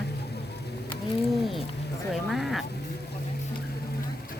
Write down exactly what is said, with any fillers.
นี่สวยมาก